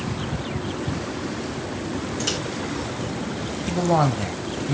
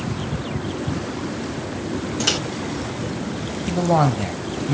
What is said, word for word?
Belong there.